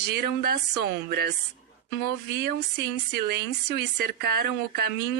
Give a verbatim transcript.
Giram das sombras. Moviam-se em silêncio e cercaram o caminho